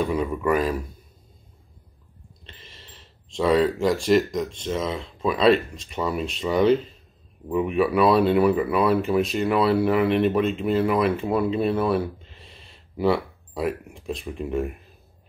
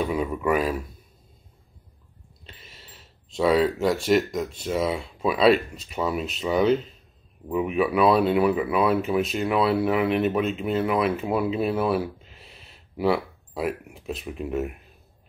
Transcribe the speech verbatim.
of a gram. So that's it. That's uh, point eight. It's climbing slowly. Well, we got nine. Anyone got nine? Can we see a nine? No, anybody? Give me a nine. Come on, give me a nine. No, eight. It's the best we can do.